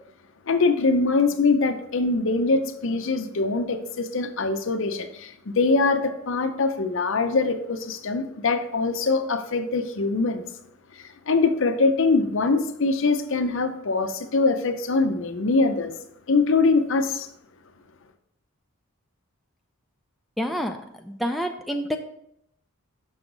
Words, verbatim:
And it reminds me that endangered species don't exist in isolation. They are the part of larger ecosystem that also affect the humans. And protecting one species can have positive effects on many others, including us. Yeah, that inter